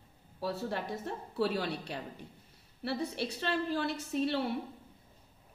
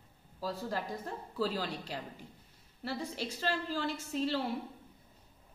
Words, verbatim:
Also that is the chorionic cavity. Now this extra embryonic coelom